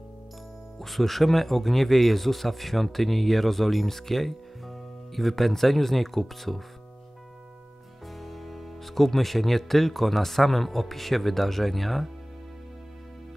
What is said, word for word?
Usłyszymy o gniewie Jezusa w świątyni jerozolimskiej i wypędzeniu z niej kupców. Skupmy się nie tylko na samym opisie wydarzenia,